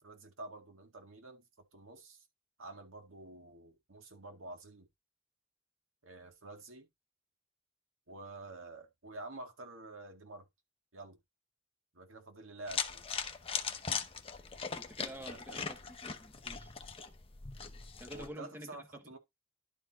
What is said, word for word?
فراتزي بتاع برضو الانتر ميلان في خط النص، عامل برضو موسم برضو عظيم. آه، فراتزي و... ويا عم اختار دي ماركو. يلا، يبقى كده فاضل لي لاعب. انت كده انت كده قول كده التاني كده في خط النص.